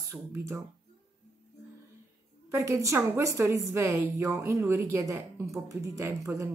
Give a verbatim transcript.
subito, perché diciamo questo risveglio in lui richiede un po' più di tempo del